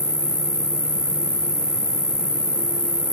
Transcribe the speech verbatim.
(no speech)